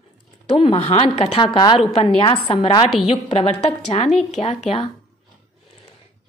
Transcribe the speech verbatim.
तुम महान कथाकार, उपन्यास सम्राट, युग प्रवर्तक, जाने क्या क्या।